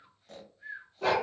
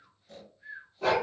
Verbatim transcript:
(no speech)